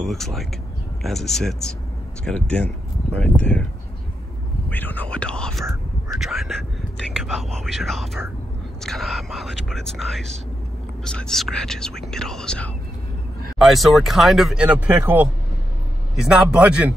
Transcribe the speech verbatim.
It looks like as it sits. It's got a dent right there. We don't know what to offer. We're trying to think about what we should offer. It's kind of high mileage, but it's nice. Besides the scratches, we can get all those out. All right, so we're kind of in a pickle. He's not budging.